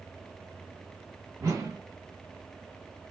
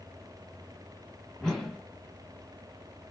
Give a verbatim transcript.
(no speech)